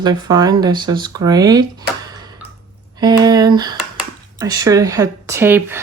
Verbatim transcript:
I find this is great. And I should have tape